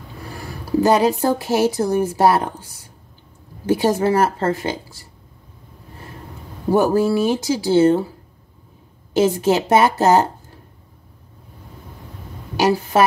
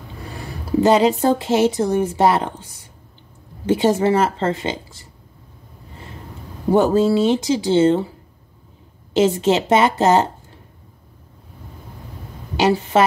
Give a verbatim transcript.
that it's okay to lose battles because we're not perfect. What we need to do is get back up and fight